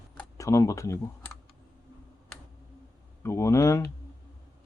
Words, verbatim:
전원 버튼이고, 요거는